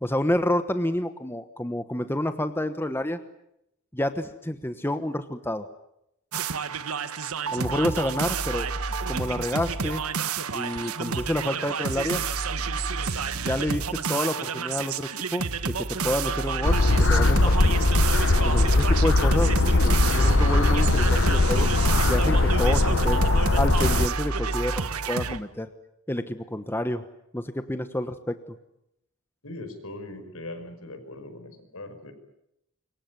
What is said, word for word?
O sea, un error tan mínimo como, como cometer una falta dentro del área ya te sentenció un resultado. A lo mejor ibas a ganar, pero como la regaste y cometiste la falta dentro del área, ya le diste toda la oportunidad al otro equipo de que te pueda meter un gol y que te vaya a empatar. Entonces, ese tipo de cosas se vuelve muy interesante en el juego y hacen que todos estén al pendiente de cualquier error que pueda cometer el equipo contrario. No sé qué opinas tú al respecto. Sí, estoy realmente de acuerdo con esa parte.